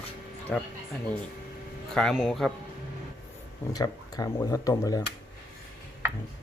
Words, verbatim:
ครับอันนี้ขาหมูครับครับขาหมูเขาต้มไปแล้ว